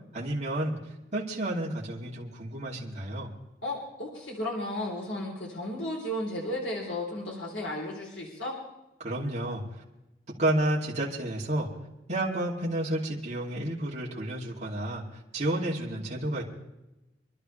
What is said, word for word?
아니면 설치하는 과정이 좀 궁금하신가요? 어, 혹시 그러면 우선 그 정부 지원 제도에 대해서 좀 더 자세히 알려줄 수 있어? 그럼요. 국가나 지자체에서 태양광 패널 설치 비용의 일부를 돌려주거나 지원해주는 제도가 있습니다.